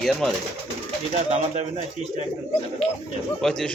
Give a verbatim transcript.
ইয়ার মারে এটা দামার দাবি না ত্রিশ টাকা পঁয়ত্রিশ